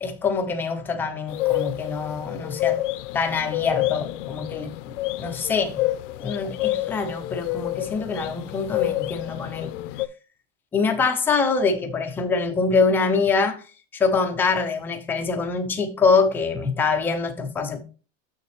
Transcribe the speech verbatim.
es como que me gusta también, como que no, no sea tan abierto, como que, no sé, es raro, pero como que siento que en algún punto me entiendo con él. Y me ha pasado de que, por ejemplo, en el cumple de una amiga, yo contar de una experiencia con un chico que me estaba viendo, esto fue hace